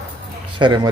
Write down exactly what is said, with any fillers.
సరే మరి.